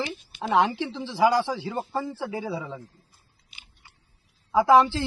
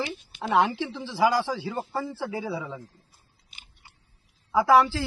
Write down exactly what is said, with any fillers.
आणि आणखीन तुमचं झाड असं हिरवं कंच डेरे धरायला लागते. आता आमचे